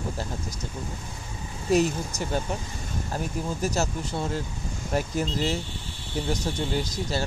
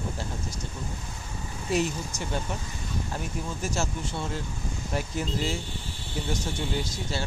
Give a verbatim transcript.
দেখার চেষ্টা করব। এই হচ্ছে ব্যাপার। আমি ইতিমধ্যে চাঁদপুর শহরের প্রায় কেন্দ্রে কেন্দ্রস্থ চলে এসেছি। জায়গাটা